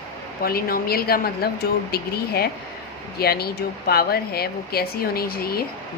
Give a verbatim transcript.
polynomial का मतलब जो डिग्री है यानी जो पावर है वो कैसी होनी चाहिए,